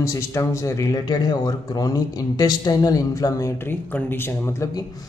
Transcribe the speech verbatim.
system से related है और क्रॉनिक इंटेस्टाइनल इन्फ्लामेटरी कंडीशन है, मतलब कि